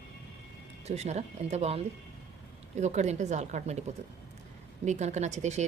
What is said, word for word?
చూసినారా ఎంత బాగుంది. ఇది ఒక్కటి తింటే చాలు, కడుపు నిండిపోతుంది. మీకు కనుక నచ్చితే షేర్